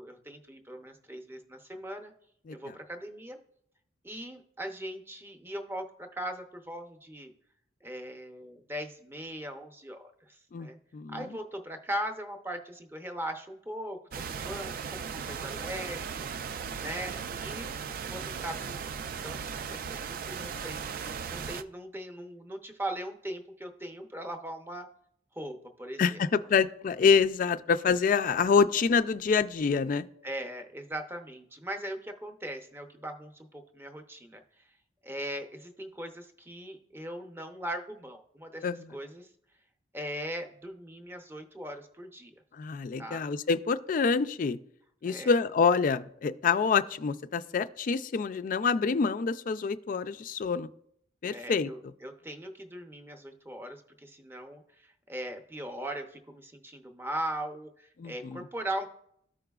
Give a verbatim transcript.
eu tento ir pelo menos três vezes na semana, Legal. Eu vou para academia, e a gente, e eu volto para casa por volta de é, dez e meia, onze horas, uhum. né? Aí voltou para casa, é uma parte assim que eu relaxo um pouco, tô fumando, como uma coisa leve, né? E vou ficar não tem, não tem, não, não te falei um tempo que eu tenho para lavar uma roupa, por exemplo. pra, pra, exato, para fazer a, a rotina do dia a dia, né? É, exatamente. Mas aí o que acontece, né? O que bagunça um pouco minha rotina. É, existem coisas que eu não largo mão. Uma dessas uhum. coisas é dormir minhas oito horas por dia. Ah, legal. Tá? Isso é importante. Isso, é, olha, é, tá ótimo. Você tá certíssimo de não abrir mão das suas oito horas de sono. Perfeito. É, eu, eu tenho que dormir minhas oito horas, porque senão é pior, eu fico me sentindo mal. É, uhum. corporal,